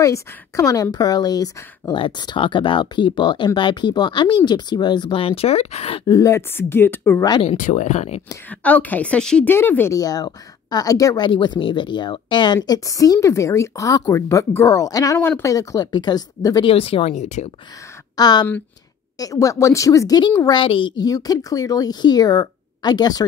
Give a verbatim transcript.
Come on in, Pearlies. Let's talk about people. And by people, I mean Gypsy Rose Blanchard. Let's get right into it, honey. Okay, so she did a video, uh, a Get Ready With Me video, and it seemed very awkward, but girl, and I don't want to play the clip because the video is here on YouTube. Um, it, when, when she was getting ready, you could clearly hear, I guess, her